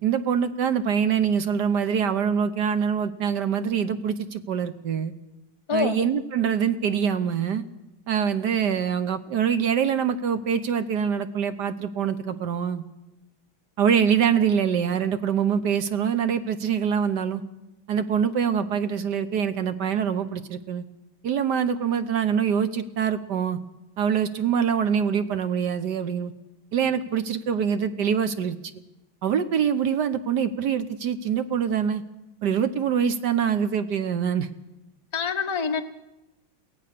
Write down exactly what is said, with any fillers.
இந்த பொண்ணுக்கு அந்த பையன நீங்க சொல்ற மாதிரி அவளும் நோக்கினா, அண்ணனும் நோக்கினாங்கிற மாதிரி ஏதோ புடிச்சிருச்சு போல இருக்கு. அ ஓ! என்ன பண்றதுன்னு தெரியாம, அ வந்து அவங்க அப் இடையில நமக்கு பேச்சுவார்த்தைலாம் நடக்கும் இல்லையா? பார்த்துட்டு போனதுக்கப்புறம். அவ்வளோ எளிதானது இல்ல இல்லையா? ரெண்டு குடும்பமும் பேசணும். நெறைய பிரச்சனைகள்லாம் வந்தாலும். அந்த பொண்ணு போய் அவங்க அப்பாகிட்ட சொல்லியிருக்கு, எனக்கு அந்த பையன ரொம்ப பிடிச்சிருக்குன்னு. இல்லம்மா அந்த குடும்பத்த நாங்க இன்னும் யோசிச்சுட்டு தான் இருக்கோம். அவ்வளோ சும்மாலாம் உடனே முடிவு பண்ண முடியாது அப்படிங்கிற இல்ல எனக்கு பிடிச்சிருக்கு அப்படிங்கிறத தெளிவா சொல்லிருச்சு. அவ்வளோ பெரிய முடிவ அந்த பொண்ணு எப்படி எடுத்துச்சு? சின்ன பொண்ணு தானே. ஒரு இருபத்தி மூணு வயசு தானே ஆகுது அப்படின்னேன் நானு. காரணம் என்னன்னு